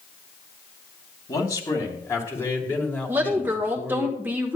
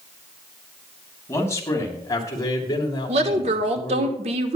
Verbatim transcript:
One spring, after they had been in that Little girl, don't be